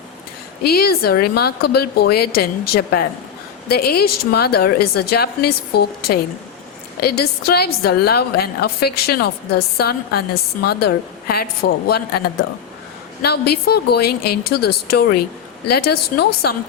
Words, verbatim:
He is a remarkable poet in Japan. The Aged Mother is a Japanese folk tale. It describes the love and affection of the son and his mother had for one another. Now, before going into the story, let us know some